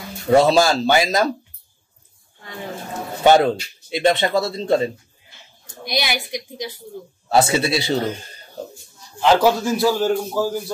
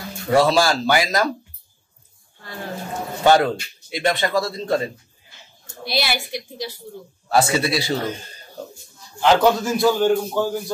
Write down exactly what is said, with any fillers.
রহমান। মায়ের নাম পারুল। এই ব্যবসা কতদিন করেন? এই আজকে থেকে শুরু। আজকে থেকে শুরু। আর কতদিন চলবে এরকম? কতদিন?